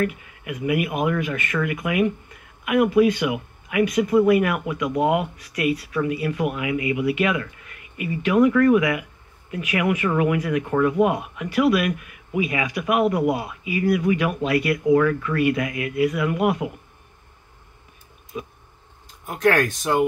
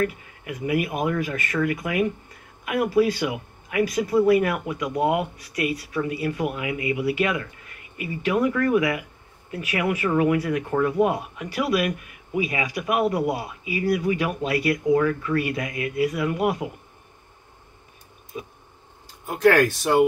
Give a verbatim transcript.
as many auditors are sure to claim? I don't believe so. I'm simply laying out what the law states from the info I am able to gather. If you don't agree with that, then challenge the rulings in the court of law. Until then, we have to follow the law, even if we don't like it or agree that it is unlawful. Okay, so